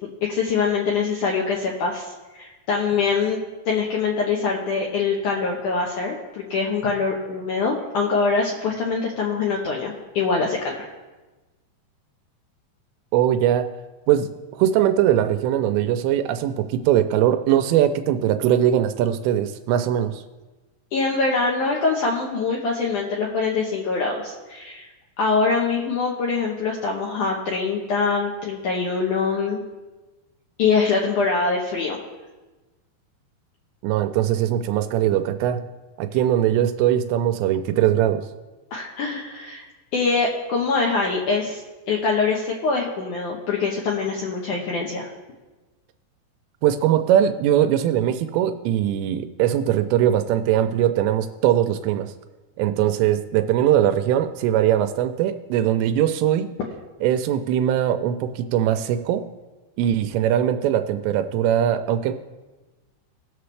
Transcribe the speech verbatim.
excesivamente necesario que sepas. También tenés que mentalizarte el calor que va a hacer, porque es un calor húmedo, aunque ahora supuestamente estamos en otoño, igual hace calor. Oh, ya. Pues justamente de la región en donde yo soy hace un poquito de calor. No sé a qué temperatura lleguen a estar ustedes, más o menos. Y en verano alcanzamos muy fácilmente los cuarenta y cinco grados. Ahora mismo, por ejemplo, estamos a treinta, treinta y uno y es la temporada de frío. No, entonces sí es mucho más cálido que acá. Aquí en donde yo estoy estamos a veintitrés grados. ¿Y cómo es ahí? ¿Es, el calor es seco o es húmedo? Porque eso también hace mucha diferencia. Pues como tal, yo, yo soy de México y es un territorio bastante amplio, tenemos todos los climas. Entonces, dependiendo de la región, sí varía bastante. De donde yo soy es un clima un poquito más seco y generalmente la temperatura, aunque